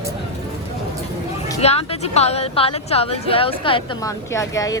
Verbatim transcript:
यहाँ पे जी पालक चावल जो है उसका इस्तेमाल किया गया है। ये